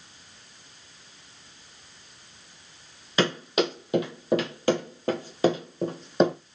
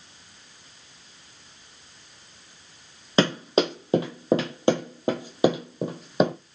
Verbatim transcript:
(no speech)